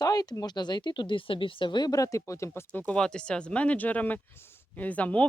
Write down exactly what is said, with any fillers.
сайт, можна зайти туди, собі все вибрати, потім поспілкуватися з менеджерами, замовити.